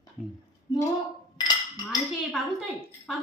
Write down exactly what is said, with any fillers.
మనిషి పగులుతాయి.